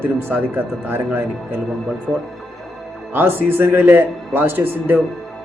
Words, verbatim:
ത്തിനും സാധിക്കാത്ത താരങ്ങളായി L one one four. ആ സീസണുകളിലെ ബ്ലാസ്റ്റേഴ്സിൻ്റെ